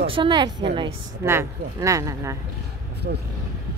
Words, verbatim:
Ξαναέρθει εννοείς. Ναι, ναι, ναι, ναι.